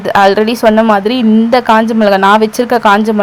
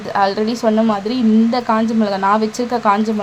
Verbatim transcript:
already சொன்ன மாதிரி இந்த காஞ்ச மிளகாய் நான் வச்சுருக்க காஞ்ச மிளகாய்